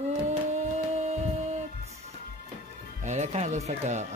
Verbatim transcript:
来来看，这是个。